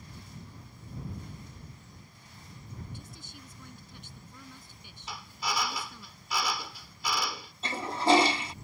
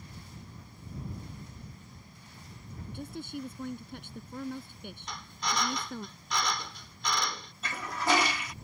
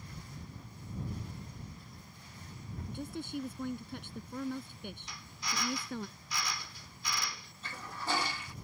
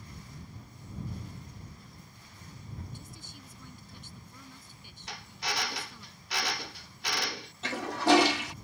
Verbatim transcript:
Just as she was going to touch the foremost fish, her eyes fell on